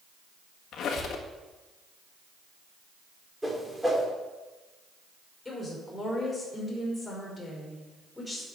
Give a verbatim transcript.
It was a glorious Indian summer day, which